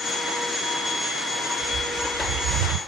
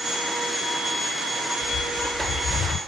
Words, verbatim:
(no speech)